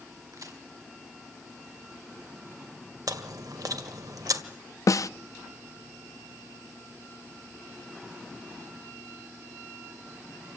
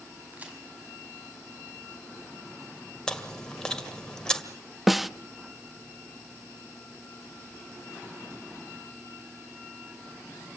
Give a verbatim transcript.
(no speech)